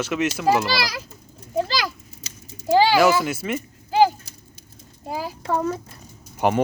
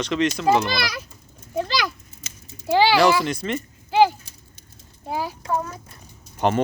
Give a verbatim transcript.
Başka bir isim bulalım ona. Ne olsun ismi? Pamuk. Pamuk.